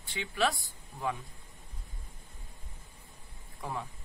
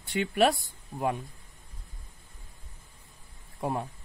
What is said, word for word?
three plus one, comma